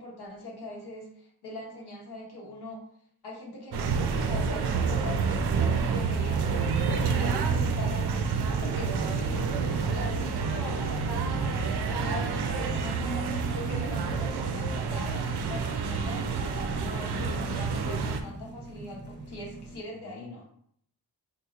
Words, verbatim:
importancia que a veces de la enseñanza de que uno, hay gente que nace en su casa y no puede aprender y de hecho va a necesitar a alguien más que le va a brindar la enseñanza o la palabra, la enseñanza, porque de pronto los niños no tienen tanta facilidad si es si eres de ahí, ¿no?